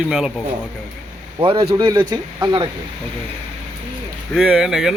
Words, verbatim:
மேலே போகும். Okay okay. ஒரே சுடியில் வச்சு அங்கே அடைக்கும். ஓகே. இது என்ன